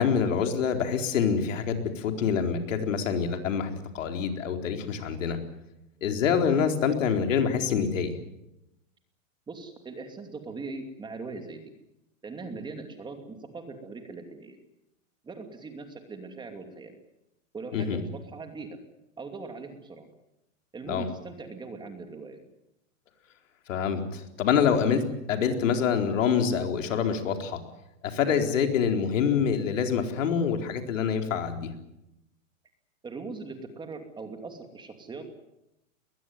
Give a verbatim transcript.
من العُزلة باحس إن في حاجات بتفوتني لمّا الكاتب مثلًا يلمّح لتقاليد أو تاريخ مش عندنا، إزاي أقدر إن أنا أستمتع من غير ما أحس إني تايه؟ بُص، الإحساس ده طبيعي مع رواية زي دي، لأنها مليانة إشارات من ثقافة أمريكا اللاتينية. جرّب تسيب نفسك للمشاعر والخيال، ولو حاجة مش اهم، واضحة عدّيها أو دَوّر عليها بسرعة. المهم آه، تستمتع بالجو العام للرواية. فهمت. طَب أنا لو قاملت قابلت مثلًا رمز أو إشارة مش واضحة، أفرّق إزاي بين المهم اللي لازم أفهمه والحاجات اللي أنا ينفع أعدّيها؟ الرموز اللي بتتكرر أو بتأثّر في الشخصيات